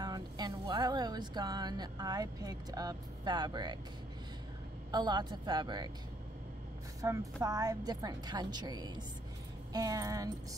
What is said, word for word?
And while I was gone, I picked up fabric, a lot of fabric from five different countries. And